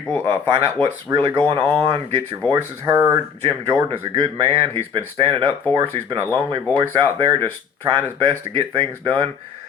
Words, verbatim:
People uh, find out what's really going on, get your voices heard. Jim Jordan is a good man. He's been standing up for us. He's been a lonely voice out there just trying his best to get things done.